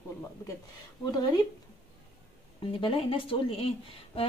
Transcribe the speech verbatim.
والله بجد. والغريب ان بلاقي ناس تقول لي ايه